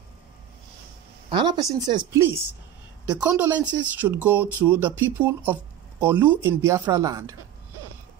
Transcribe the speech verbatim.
Another person says, please, the condolences should go to the people of Olu in Biafra land.